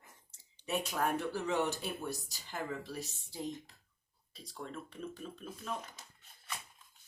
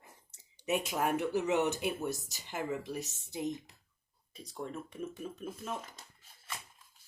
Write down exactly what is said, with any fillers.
They climbed up the road. It was terribly steep. It's going up and up and up and up and up.